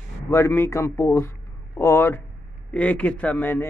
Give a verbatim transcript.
vermi compost और एक हिस्सा मैंने